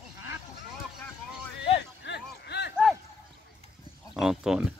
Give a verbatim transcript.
Antônio.